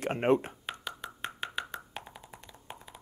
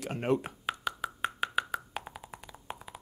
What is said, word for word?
a note.